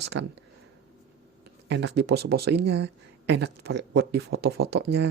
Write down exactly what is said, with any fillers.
kan. Enak di pose-posenya, enak buat di foto-fotonya.